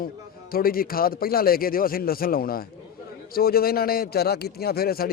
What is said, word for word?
ਥੋੜੀ ਜੀ ਖਾਦ ਪਹਿਲਾਂ ਲੈ ਕੇ ਦਿਓ, ਅਸੀਂ ਲਸਣ ਲਾਉਣਾ ਹੈ। ਸੋ ਜਦੋਂ ਇਹਨਾਂ ਨੇ ਚਾਰਾ ਕੀਤੀਆਂ ਫਿਰ ਸਾਡੀ